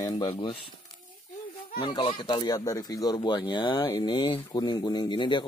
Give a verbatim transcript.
lumayan bagus. Cuman kalau kita lihat dari vigor buahnya ini kuning-kuning gini dia